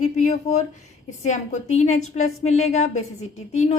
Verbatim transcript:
P O four, इससे हमको तीन एच प्लस मिलेगा, बेसिसिटी तीन